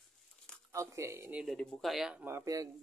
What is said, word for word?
Oke, ini udah dibuka ya. Maaf ya